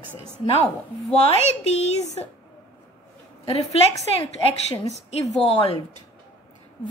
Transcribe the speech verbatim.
reflexes. Now, why these reflex actions evolved?